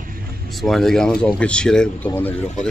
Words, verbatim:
Ismoil akamız olib ketish kerak bu tomondan yo'q.